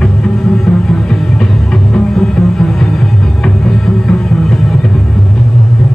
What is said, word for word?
(no speech)